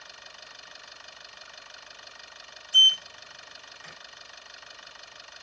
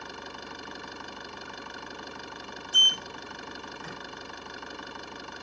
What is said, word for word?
(no speech)